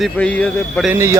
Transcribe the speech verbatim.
ਪਈ ਹੈ ਤੇ ਬੜੇ ਨਜ਼ਾਰੇ